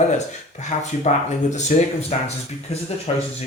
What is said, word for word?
Perhaps you're battling with the circumstances because of the choices